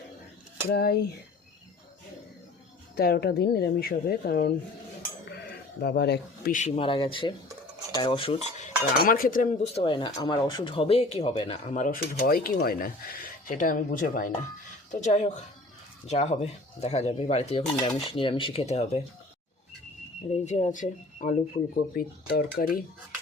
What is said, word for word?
প্রায় তেরোটা দিন নিরামিষ হবে, কারণ বাবার এক পিসি মারা গেছে, তাই অসুচ। আমার ক্ষেত্রে আমি বুঝতে পারি না আমার অসুচ হবে কি হবে না, আমার অসুচ হয় কি হয় না সেটা আমি বুঝে পাই না। তো যাই হোক, যা হবে দেখা যাবে, বাড়িতে যখন নিরামিষ নিরামিষই খেতে হবে। আর এই যে আছে আলু ফুলকপির তরকারি,